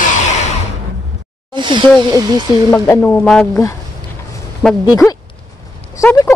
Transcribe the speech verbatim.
Si Joey ay busy mag ano mag magdig. Hoy! Sabi ko